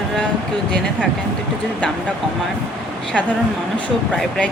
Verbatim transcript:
আপনারা কেউ জেনে থাকেন তো একটু যদি দামটা কমান, সাধারণ মানুষও প্রায় প্রায়